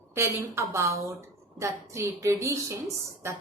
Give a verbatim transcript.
telling about the three traditions, the